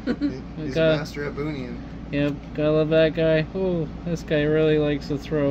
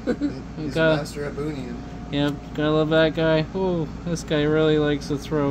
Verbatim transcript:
He's a master at booneying. Yep, gotta love that guy. Oh, this guy really likes to throw.